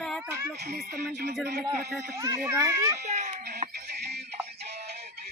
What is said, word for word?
आप लोग please comment में जरूर लिख के बताएं। तब तक के लिए बाय।